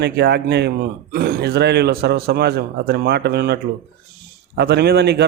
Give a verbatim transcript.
ఆజ్ఞేయము. ఇజ్రాయేలీల సర్వ సమాజం అతని మాట విన్నట్లు అతని మీద నీ